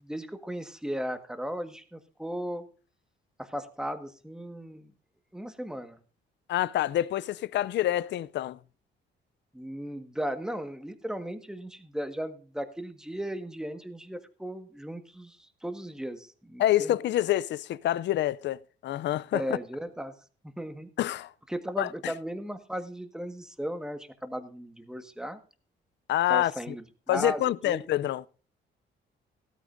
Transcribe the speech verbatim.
desde que eu conheci a Carol, a gente não ficou afastado assim uma semana. Ah, tá. Depois vocês ficaram direto, então. Da, não, literalmente a gente já daquele dia em diante a gente já ficou juntos todos os dias. É isso que eu quis dizer, vocês ficaram direto, é. Uhum. É, diretaço. Porque eu tava, eu tava vendo uma fase de transição, né? Eu tinha acabado de me divorciar. Ah, sim. Fazia quanto tempo, Pedrão?